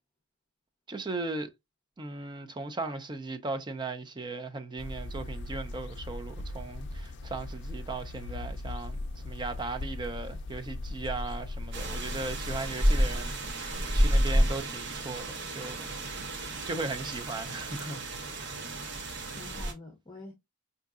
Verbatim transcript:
就是，嗯，从上个世纪到现在，一些很经典的作品基本都有收录。从上世纪到现在，像什么雅达利的游戏机啊什么的，我觉得喜欢游戏的人去那边都挺不错的，就就会很喜欢。挺好的，我也